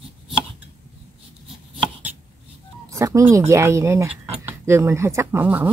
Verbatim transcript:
Sắc miếng dài dài gì đây nè, gừng mình hơi sắc mỏng mỏng.